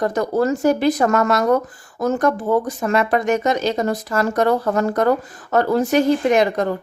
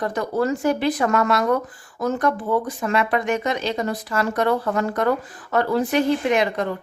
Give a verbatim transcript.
कर, तो उनसे भी क्षमा मांगो, उनका भोग समय पर देकर एक अनुष्ठान करो, हवन करो और उनसे ही प्रेयर करो।